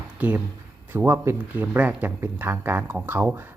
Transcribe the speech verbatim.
เกมถือว่าเป็นเกมแรกอย่างเป็นทางการของเขา